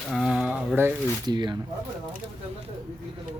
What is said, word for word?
അവിടെ വെയിറ്റ് ചെയ്യുകയാണ്.